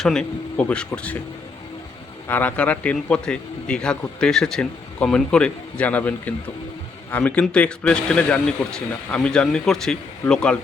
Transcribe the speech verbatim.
স্টেশনে প্রবেশ করছে। কারা কারা ট্রেন পথে দীঘা ঘুরতে এসেছেন কমেন্ট করে জানাবেন। কিন্তু আমি কিন্তু এক্সপ্রেস ট্রেনে জার্নি করছি না, আমি জার্নি করছি লোকাল